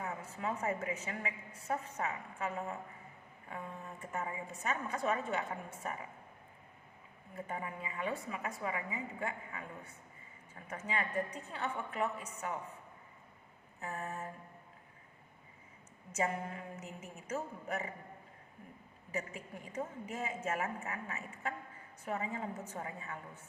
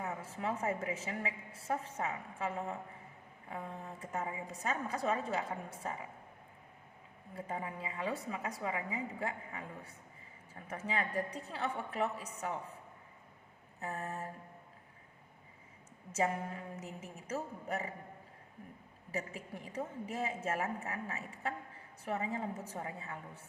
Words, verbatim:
Small vibration make soft sound. Kalau uh, getarannya besar, maka suara juga akan besar. Getarannya halus, maka suaranya juga halus. Contohnya, the ticking of a clock is soft. Uh, jam dinding itu berdetiknya itu dia jalankan. Nah itu kan suaranya lembut, suaranya halus.